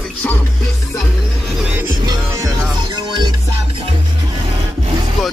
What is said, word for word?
He's got